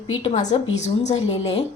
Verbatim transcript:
पीठ माझं भिजून झालेलं आहे.